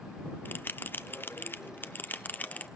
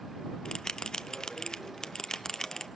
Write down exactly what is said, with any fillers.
(no speech)